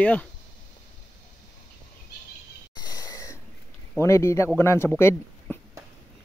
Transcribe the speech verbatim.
Una di na ko ganan sa bukid.